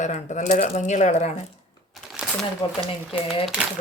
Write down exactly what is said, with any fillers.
കളറാണ്, നല്ല ഭംഗിയുള്ള കളറാണ്. പിന്നെ അതുപോലെ തന്നെ എനിക്ക് ഏറ്റവും